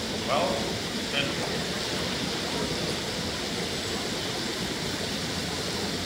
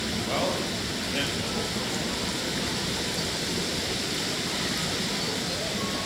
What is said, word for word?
Well, then